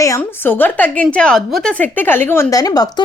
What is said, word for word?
sugar తగ్గించే అద్భుత శక్తి కలిగి ఉందని భక్తులు